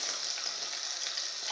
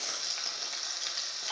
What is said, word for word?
(no speech)